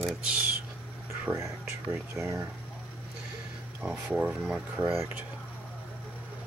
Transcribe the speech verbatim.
That's cracked right there. All four of them are cracked.